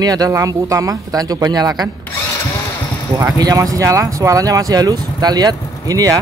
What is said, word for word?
Ini ada lampu utama, kita coba nyalakan. Oh, akinya masih nyala, suaranya masih halus. Kita lihat ini ya.